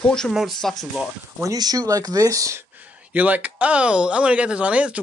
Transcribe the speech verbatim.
Portrait mode sucks a lot. When you shoot like this, you're like, oh, I want to get this on Instagram.